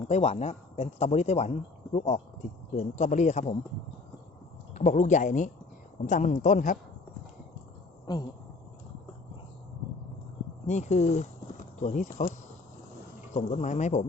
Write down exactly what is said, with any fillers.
ไต้หวันนะเป็นสตรอเบอรี่ไต้หวันลูกออกเหมือนสตรอเบอรี่ครับผมเขาบอกลูกใหญ่อันนี้ผมสั่งมาหนึ่งต้นครับนี่นี่คือส่วนที่เขาส่งต้นไม้มาให้ผม